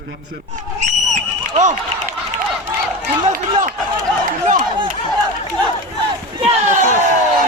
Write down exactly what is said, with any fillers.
Concept. 어! 끝나 끝나! 끝나!